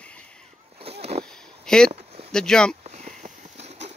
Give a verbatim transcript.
hit the jump.